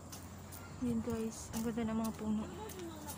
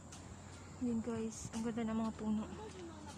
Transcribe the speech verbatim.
Ayan guys, ang ganda ng mga puno.